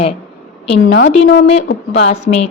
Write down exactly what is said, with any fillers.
इन नौ दिनों में उपवास में